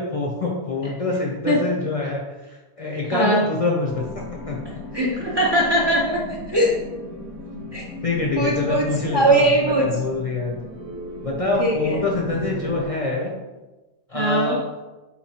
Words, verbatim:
फो photosynthesis जो है ए एक काम हाँ। दूसरा पूछ दो। ठीक है, ठीक है, पूछ चलो पूछ ही पूछ अब लेता यही हूँ, मैंने पूछ। बोल दिया है तो। बता ठीक है। फोटोसिंथेसिस जो है, ठीक है। हाँ।